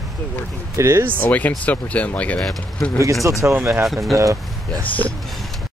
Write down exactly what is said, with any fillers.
Still working. It is? Oh, we can still pretend like it happened. We can still tell them it happened, though. Yes.